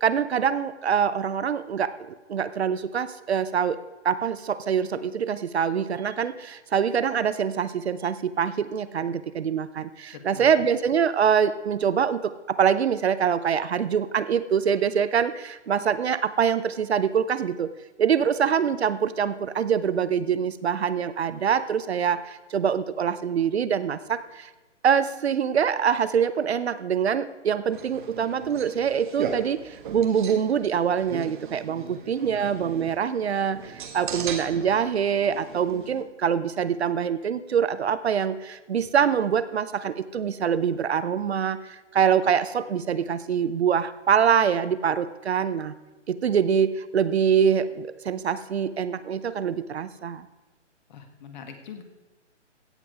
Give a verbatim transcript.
Karena kadang, eee, orang-orang nggak nggak terlalu suka s eee, saw apa, sop sayur sop itu dikasih sawi, karena kan sawi kadang ada sensasi-sensasi pahitnya kan ketika dimakan. Nah, saya Betul. biasanya, eee, mencoba untuk apalagi misalnya kalau kayak hari Jumat itu, saya biasanya kan masaknya apa yang tersisa di kulkas gitu. Jadi berusaha mencampur-campur aja berbagai jenis bahan yang ada, terus saya coba untuk olah sendiri dan masak, eee, sehingga, eee, hasilnya pun enak dengan yang penting utama tuh menurut saya itu Ya. tadi bumbu-bumbu di awalnya gitu, kayak bawang putihnya, bawang merahnya, eee, penggunaan jahe, atau mungkin kalau bisa ditambahin kencur atau apa yang bisa membuat masakan itu bisa lebih beraroma. Kalau kayak sop bisa dikasih buah pala ya, diparutkan. Nah, itu jadi lebih sensasi enaknya itu akan lebih terasa. Wah, menarik juga.